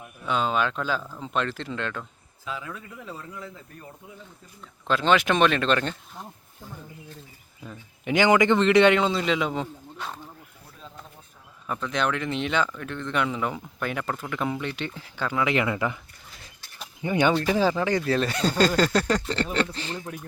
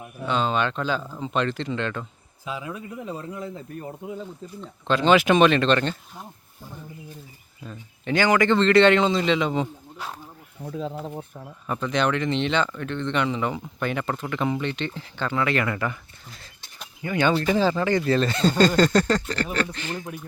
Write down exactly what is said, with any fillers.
ആ വാഴക്കൊല പഴുത്തിട്ടുണ്ട് കേട്ടോ. കുരങ്ങ ഇഷ്ടം പോലെ ഉണ്ട് കുരങ്ങ്. ഇനി അങ്ങോട്ടേക്ക് വീട് കാര്യങ്ങളൊന്നും ഇല്ലല്ലോ. അപ്പോൾ അപ്പോഴത്തെ അവിടെ ഒരു നീല ഒരു ഇത് കാണുന്നുണ്ടാവും. അപ്പം അതിൻ്റെ അപ്പുറത്തോട്ട് കംപ്ലീറ്റ് കർണാടകയാണ് കേട്ടോ. അയ്യോ ഞാൻ വീട്ടിൽ നിന്ന് കർണാടക എത്തിയല്ലേ.